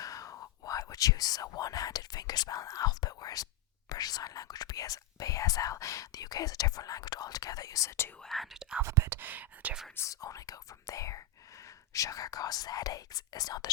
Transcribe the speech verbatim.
White which uses a one-handed fingerspell alphabet, whereas British Sign Language B S L, the U K is a different language altogether, uses a two-handed alphabet, and the differences only go from there. Sugar causes headaches. It's not the